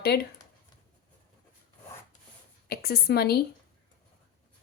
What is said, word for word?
Axis Money,